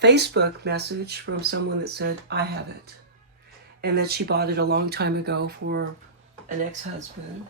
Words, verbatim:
Facebook message from someone that said, I have it. And that she bought it a long time ago for an ex-husband.